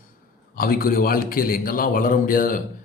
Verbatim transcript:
ஆவிக்குரிய வாழ்க்கையில் எங்கெல்லாம் வளர முடியாத